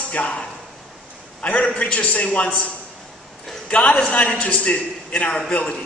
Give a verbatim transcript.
God. I heard a preacher say once, God is not interested in our ability.